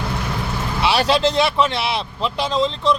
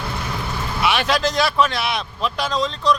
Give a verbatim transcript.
આ સાઈડે જ રાખવાની, આ પટ્ટાને ઓલી કોર